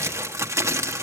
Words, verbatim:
(no speech)